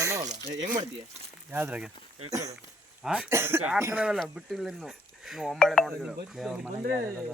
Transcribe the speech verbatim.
ಹೆಂಗ್ ಮಾಡ್ತೀಯ ಯಾವ್ದ್ರಾಗೆ ಬಿಟ್ಟಿಲ್ಲ ಇನ್ನು ಒಮ್ಮೆ ನೋಡಿದ್ರೆ